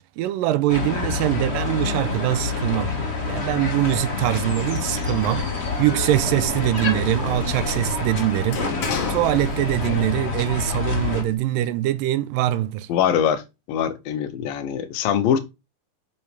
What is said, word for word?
Yıllar boyu dinlesen de ben bu şarkıdan sıkılmam. Ya ben bu müzik tarzında hiç sıkılmam. Yüksek sesli de dinlerim, alçak sesli de dinlerim. Tuvalette de dinlerim, evin salonunda da dinlerim dediğin var mıdır? Var var. Var Emir. Yani sen bur